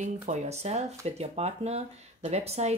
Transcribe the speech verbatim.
for yourself, with your partner. The website